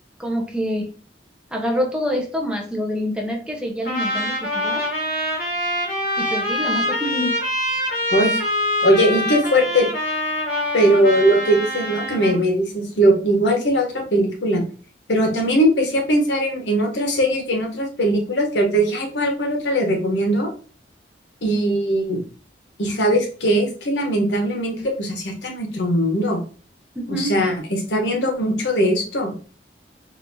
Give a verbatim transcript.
como que agarró todo esto, más lo del internet que seguía alimentando sus ideas. Y pues sí, la mató. Oye, oye, y qué fuerte. Pero lo que dices, ¿no? Que me, me dices, lo, igual que la otra película. Pero también empecé a pensar en, en otras series y en otras películas que ahorita dije, ay, ¿cuál, cuál otra le recomiendo? Y, y ¿sabes qué? Es que lamentablemente, pues así está nuestro mundo. Uh-huh. O sea, está viendo mucho de esto.